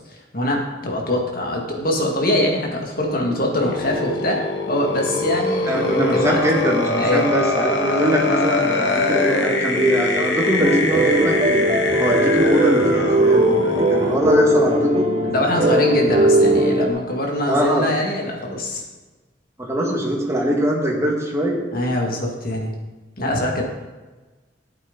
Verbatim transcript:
وانا تبقى توتر. بص هو طبيعي يعني احنا كاطفال كنا بنتوتر ونخاف وبتاع، هو بس يعني آه، كنا بنخاف الوقت. جدا، مش بنخاف ايوه. بس يقول لك مثلا تلاقي كان بي- كان عندكم مدرسين يقعد يقول لك هوديك الأوضة اللي فيها فلان، كان الموضوع ده يحصل عندكم؟ ده واحنا صغيرين جدا، بس يعني لما كبرنا نزلنا اه، يعني لا خلاص. ما خلاص مش هتدخل عليك بقى، انت كبرت شوية. ايوه بالظبط يعني. لا صراحة كده.